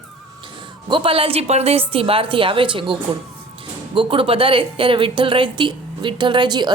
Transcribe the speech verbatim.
ગોપાલાલજી પરદેશથી બહારથી આવે છે ગોકુળ. ગોકુળ પધારે ત્યારે વિઠ્ઠલરાયથી વિઠ્ઠલરાયજી